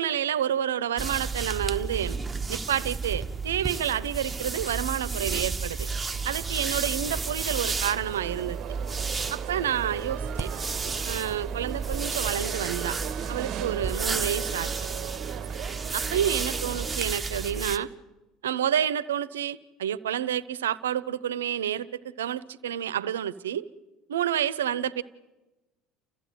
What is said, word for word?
நிலையில் ஒருவரோட வருமானத்தை நம்ம வந்து நிப்பாட்டிட்டு தேவைகள் அதிகரிக்கிறது, வருமான குறைவு ஏற்படுது. அதுக்கு என்னோட இந்த புரிதல் ஒரு காரணமாக இருந்தது. அப்போ நான் யோசித்தேன், குழந்தை கொஞ்சம் வளர்ந்து வந்தான், அவளுக்கு ஒரு மூணு வயசு ஆச்சு. அப்படின்னு என்ன தோணுச்சு எனக்கு அப்படின்னா, மொதல் என்ன தோணுச்சு, ஐயோ குழந்தைக்கு சாப்பாடு கொடுக்கணுமே, நேரத்துக்கு கவனிச்சுக்கணுமே அப்படி தோணுச்சு. மூணு வயசு வந்த பின்